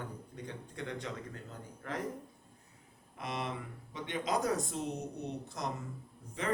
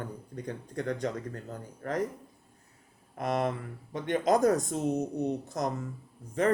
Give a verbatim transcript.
they can get a job, they can make money, right? Um, but there are others who, who come very